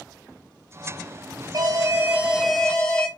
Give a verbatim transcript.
(no speech)